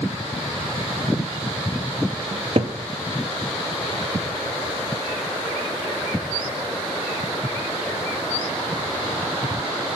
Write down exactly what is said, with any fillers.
(no speech)